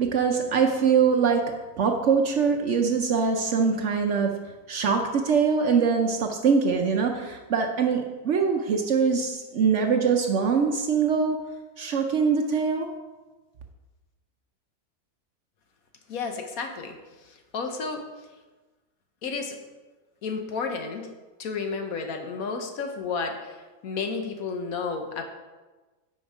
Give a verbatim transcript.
because I feel like pop culture uses as some kind of shock detail and then stops thinking, you know? But I mean, real history is never just one single shocking detail. Yes, exactly. Also, it is important to remember that most of what many people know